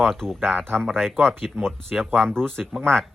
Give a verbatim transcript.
ก็ถูกด่าทำอะไรก็ผิดหมดเสียความรู้สึกมากๆ